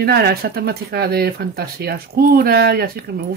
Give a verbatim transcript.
Y nada, esa temática de fantasía oscura y así que me gusta.